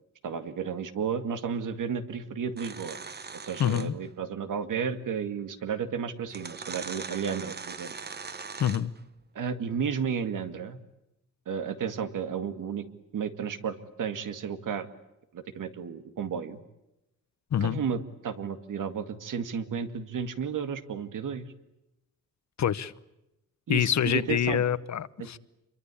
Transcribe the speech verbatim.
estava a viver em Lisboa, nós estávamos a viver na periferia de Lisboa, ou seja, Uhum. ali para a zona da Alverca e se calhar até mais para cima, se calhar ali Alhandra, por exemplo. Uhum. Ah, e mesmo em Alhandra, ah, atenção que é o o único meio de transporte que tens sem ser o carro, é praticamente o, o comboio, estavam-me Uhum. a, estavam-me a pedir à volta de cento e cinquenta, duzentos mil euros para um T dois. Pois. E E, isso, isso, e hoje em atenção, dia, pá.